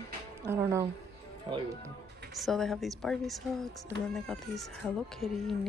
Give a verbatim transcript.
I don't know. I like it. So they have these Barbie socks, and then they got these Hello Kitty